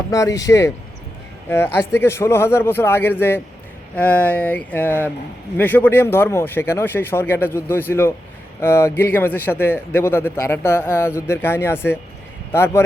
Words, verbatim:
আপনার ইসে আজ থেকে ষোলো হাজার বছর আগের যে মেসোপটেমিয়াম ধর্ম, সেখানেও সেই স্বর্গে একটা যুদ্ধ হয়েছিল গিলগামেশের সাথে দেবতাদের, তার একটা যুদ্ধের কাহিনী আছে। তারপরে